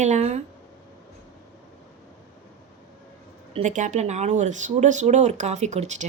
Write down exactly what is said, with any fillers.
இந்த கேப்பில் நானும் ஒரு சுட சுட ஒரு காஃபி குடிச்சிட்டேன்.